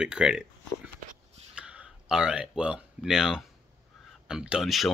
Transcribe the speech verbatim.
Big credit. All right, well, now I'm done showing